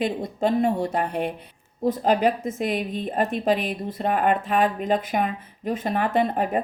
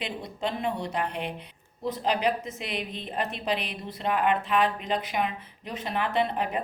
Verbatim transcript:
फिर उत्पन्न होता है। उस अव्यक्त से भी अति परे दूसरा अर्थात विलक्षण जो सनातन अव्यक्त